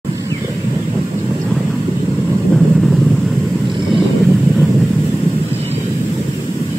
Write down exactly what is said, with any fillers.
(no speech)